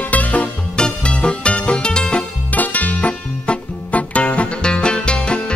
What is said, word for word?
(no speech)